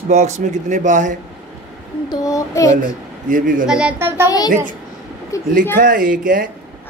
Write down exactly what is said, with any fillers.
Box में कितने बा है? दो। गलत, ये भी गलत। गलत। लिखा एक है